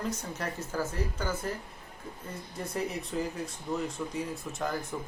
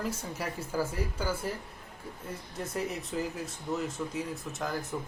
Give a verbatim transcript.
संख्या किस तरह से, एक तरह से जैसे एक सौ एक, एक सौ दो, एक सौ तीन, एक सौ चार, एक सौ